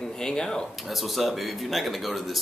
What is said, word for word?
hang out. That's what's up. If you're not going to go to this